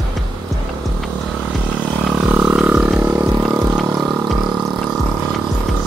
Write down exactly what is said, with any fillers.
(no speech)